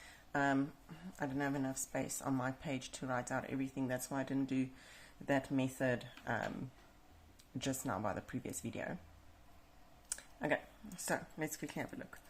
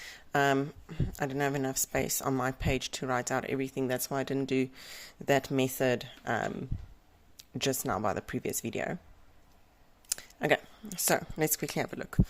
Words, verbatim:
Um, I didn't have enough space on my page to write out everything. That's why I didn't do that method um, just now by the previous video. Okay, so let's quickly have a look.